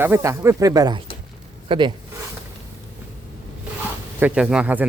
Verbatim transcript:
А ви так, ви прибирайте. Ходи. Тетя з магазину